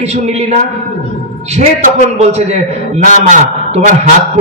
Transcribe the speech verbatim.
কিছু নিলি না? সে তখন বলছে যে না মা, তোমার হাত